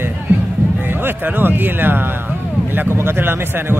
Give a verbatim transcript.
eh, nuestra, ¿no? Aquí en la, en la convocatoria de la mesa de negociación.